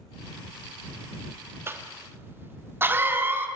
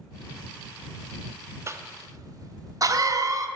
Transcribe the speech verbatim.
(no speech)